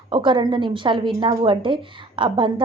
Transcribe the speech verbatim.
ఒక రెండు నిమిషాలు విన్నావు అంటే ఆ బంధం